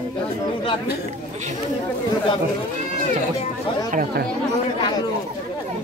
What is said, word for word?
खड़ा खड़ा